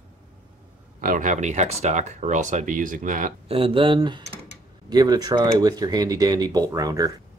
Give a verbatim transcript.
I don't have any hex stock, or else I'd be using that. And then give it a try with your handy dandy bolt rounder.